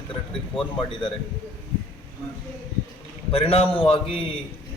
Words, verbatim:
Secretary phone ಮಾಡಿದ್ದಾರೆ. ಪರಿಣಾಮವಾಗಿ